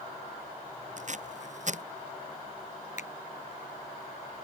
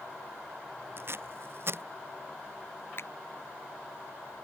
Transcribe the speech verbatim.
(no speech)